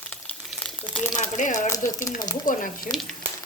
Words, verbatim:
તો તેમાં આપણે અડધો ચમચો ભૂકો નાખશું.